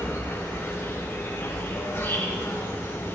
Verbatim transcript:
(no speech)